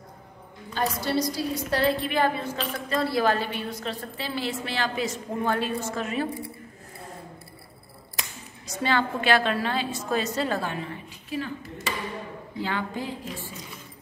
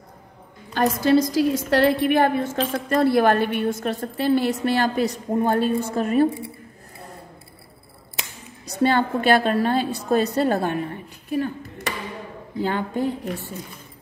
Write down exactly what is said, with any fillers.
Ice cream stick इस तरह की भी आप यूज़ कर सकते हैं और ये वाले भी यूज़ कर सकते हैं। मैं इसमें यहाँ पे स्पून वाली यूज़ कर रही हूँ। इसमें आपको क्या करना है, इसको ऐसे लगाना है, ठीक है ना, यहाँ पे ऐसे।